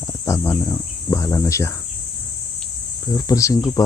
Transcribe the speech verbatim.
uh, tama na, bahala na siya. Pero pansin ko pa